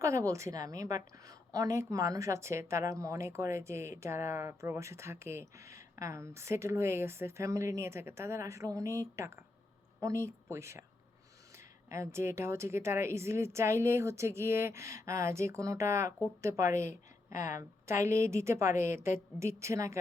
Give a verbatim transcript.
কথা বলছি না আমি, বাট অনেক মানুষ আছে তারা মনে করে যে যারা প্রবাসে থাকে, সেটেল হয়ে গেছে, ফ্যামিলি নিয়ে থাকে, তাদের আসলে অনেক টাকা, অনেক পয়সা, যে এটা হচ্ছে কি তারা ইজিলি চাইলে হচ্ছে গিয়ে যে কোনোটা করতে পারে, চাইলেই দিতে পারে, দিচ্ছে না কেন